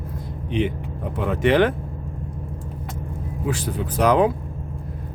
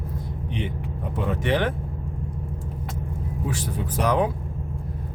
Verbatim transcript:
į aparatėlį, užsifiksavom